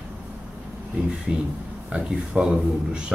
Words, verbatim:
Enfim, aqui fala do, do